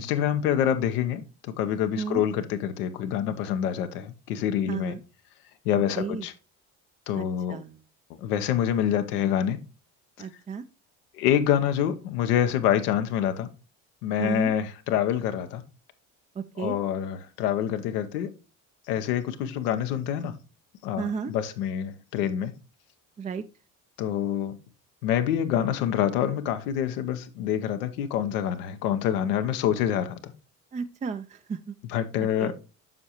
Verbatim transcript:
Instagram पे अगर आप देखेंगे तो कभी-कभी हुँ। स्क्रॉल करते-करते कोई गाना पसंद आ जाता है, किसी रील हाँ, हाँ। में या वैसा ओके, कुछ। तो अच्छा, वैसे मुझे मिल जाते हैं गाने। अच्छा। एक गाना जो मुझे ऐसे बाय चांस मिला था, हाँ, हाँ। मैं ट्रैवल कर रहा था ओके। और ट्रैवल करते-करते ऐसे कुछ-कुछ लोग गाने सुनते हैं ना हाँ, अ, हाँ। बस में, ट्रेन में। राइट। तो मैं भी एक गाना सुन रहा था और मैं काफ़ी देर से बस देख रहा था कि ये कौन-सा गाना है, कौन-सा गाना है और मैं सोचे जा रहा था। अच्छा। But okay.